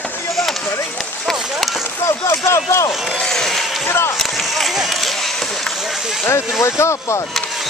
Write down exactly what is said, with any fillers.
Ready? Go, go, go, go, go! Get up! Nathan, wake up, bud.